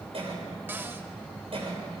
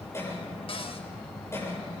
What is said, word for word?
(no speech)